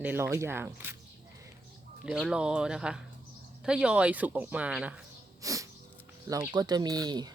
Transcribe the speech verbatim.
ในล้อยางเดี๋ยวรอนะคะถ้ายอยสุกออกมานะเราก็จะมี